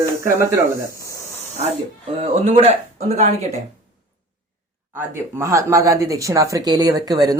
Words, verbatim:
ക്രമത്തിലുള്ളത്. ആദ്യം ഒന്നും കൂടെ ഒന്ന് കാണിക്കട്ടെ. ആദ്യം മഹാത്മാഗാന്ധി ദക്ഷിണാഫ്രിക്കയിലേക്ക് വരുന്നു.